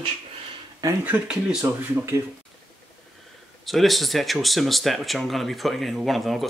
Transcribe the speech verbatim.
and could kill yourself if you're not careful. So this is the actual simmer stat which I'm going to be putting in, or one of them. I've got